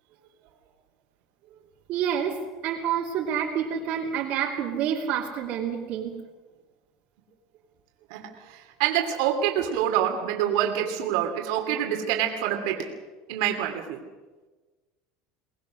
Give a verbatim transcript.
Yes, and also that people can adapt way faster than we think. And that's okay to slow down when the world gets too loud. It's okay to disconnect for a bit, in my point of view.